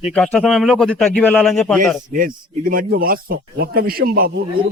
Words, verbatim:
ఈ కష్ట సమయంలో కొద్దిగా తగ్గి వెళ్ళాలని చెప్పి అంటారు. ఇది మటుకు వాస్తవం. ఒక్క విషయం బాబు,